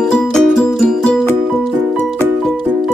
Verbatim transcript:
(no speech)